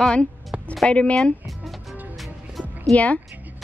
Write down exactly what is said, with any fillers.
On Spider-Man. Yeah.